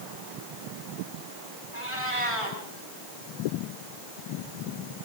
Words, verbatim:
(no speech)